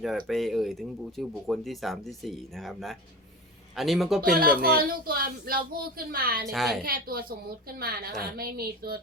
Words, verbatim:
อย่าไปเอ่ยถึงชื่อบุคคลที่สามที่สี่นะครับนะอันนี้มันก็เป็นแบบนี้ตัวละครทุกตัวเราพูดขึ้นมาเนี่ยเป็นแค่ตัวสมมุติขึ้นมานะคะไม่มีตัว